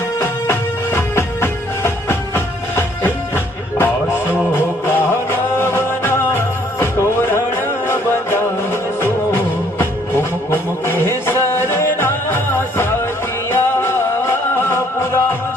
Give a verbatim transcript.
કેસરના Sajiya પુરાવ